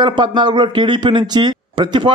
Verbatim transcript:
వేల పద్నాలుగులో టీడీపీ నుంచి ప్రతిపాడు